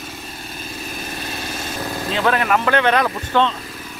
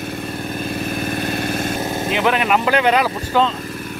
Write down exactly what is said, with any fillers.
நீங்கள் பாருங்கள், நம்மளே விரால பிடிச்சிட்டோம்.